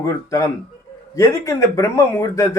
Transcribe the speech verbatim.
முகூர்த்தம். எதுக்கு இந்த பிரம்ம முகூர்த்தத்தை